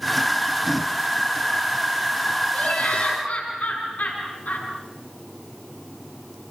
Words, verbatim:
(no speech)